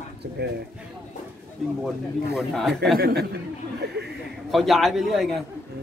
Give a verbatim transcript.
จะแพ้วิ่งวนวิ่งวนหาเขาย้ายไปเรื่อยไง